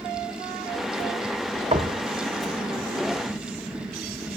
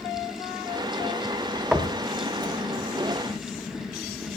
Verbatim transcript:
(no speech)